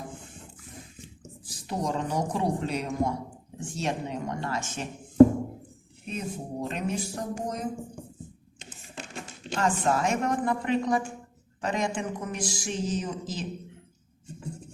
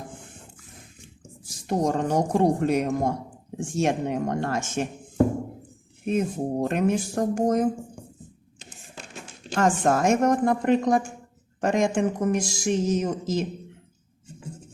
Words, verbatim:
сторону округлюємо, з'єднуємо наші фігури між собою. А зайве, от, наприклад, перетинку між шиєю і